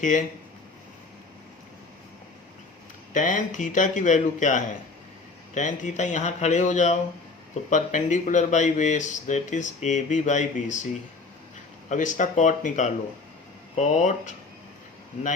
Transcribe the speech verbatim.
ठीक है। Tan theta की वैल्यू क्या है, टेन थीटा यहाँ खड़े हो जाओ तो perpendicular by base that is A B by B C. अब इसका कॉट निकालो, कॉट